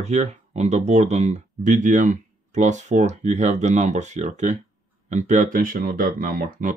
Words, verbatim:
Here on the board on B D M plus four you have the numbers here, okay? And pay attention to that number, not